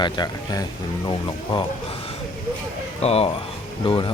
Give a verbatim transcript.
จะได้เป็นองค์หลวงพ่อก็ดูนะครับ